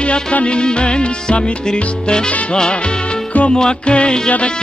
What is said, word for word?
tan inmensa mi tristeza como aquella de